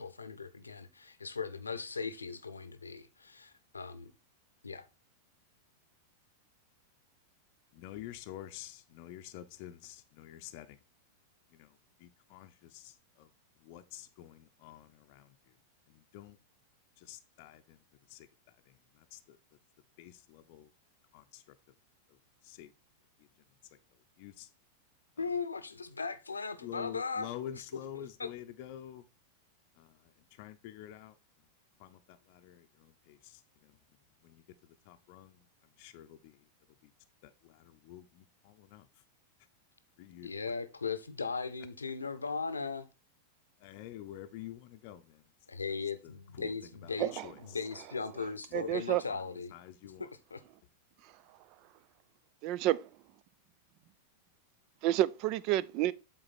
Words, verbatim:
call friend group again, is where the most safety is going to be. Um, yeah. Know your source, know your substance, know your setting. You know, be conscious of what's going on around you, and don't just dive in for the sake of diving in. That's the that's the base level construct of, of safe adhesion. It's like no use. Um, Ooh, watch this backflip. Low, low and slow is the way to go, uh, and try and figure it out. Climb up that ladder at your own pace. You know, when you get to the top rung, I'm sure it'll be it'll be that ladder will be tall enough for you. Yeah, cliff diving to nirvana. Hey, wherever you want to go, man. It's, hey, it's the cool base, thing about base, choice. Base jumpers. Hey, there's a as high as you want. There's a there's a pretty good new